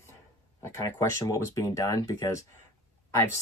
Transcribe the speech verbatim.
I kind of questioned what was being done, because I've